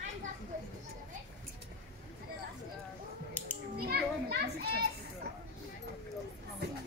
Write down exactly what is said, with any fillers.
Lass es!